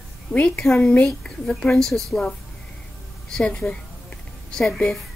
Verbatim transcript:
"We can make the princess laugh," said the, said Biff.